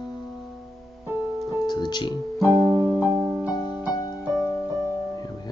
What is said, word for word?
to the G.